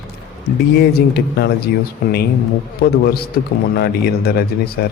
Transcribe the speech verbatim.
டிஏஜிங் technology use பண்ணி முப்பது வருஷத்துக்கு முன்னாடி இருந்த ரஜினி சார்